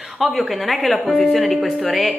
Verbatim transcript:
Ovvio che non è che la posizione di questo re